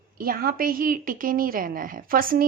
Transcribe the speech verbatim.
यहाँ पे ही टिके नहीं रहना है, फंस नहीं